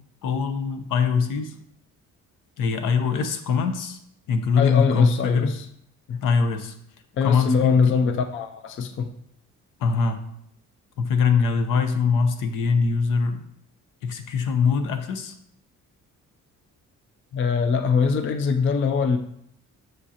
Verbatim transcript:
all I O Cs هي اي او اس commands اي including اي اس اي configure اس اي او اس اي اس commands اللي هو in النظام بتاع سيسكو. اها configuring a device you must gain user execution mode access. آه لا، هو يوزر اكزيك ده اللي هو ال-